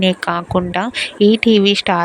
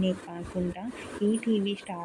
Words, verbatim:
కాకుండా ETV star